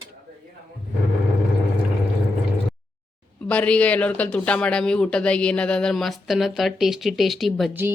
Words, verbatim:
ಬರ್ರಿ ಈಗ ಎಲ್ಲರ ಕಲ್ತು ಊಟ ಮಾಡಾಮಿ. ಊಟದಾಗ ಏನದ ಅಂದ್ರೆ ಮಸ್ತನತ್ತ ಟೇಸ್ಟಿ ಟೇಸ್ಟಿ ಬಜ್ಜಿ